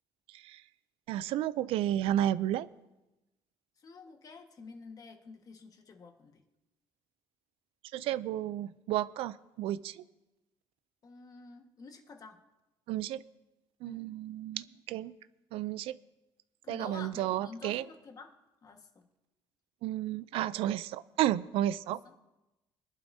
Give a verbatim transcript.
야, 스무고개 하나 해볼래? 스무고개 재밌는데 근데 대신 주제 뭐 할 건데? 주제 뭐, 뭐 할까? 뭐 있지? 음, 음식 하자. 음식? 음, 오케이. 음식. 그럼 내가 너가 먼저 먼저 할게. 생각해봐. 알았어. 음, 아, 정했어. 정했어. 됐어?